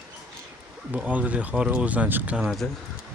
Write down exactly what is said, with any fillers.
Bu oldidagi qori o'zidan chiqqan edi.